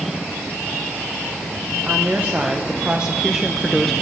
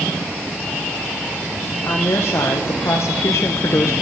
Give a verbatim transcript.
On their side, the prosecution produced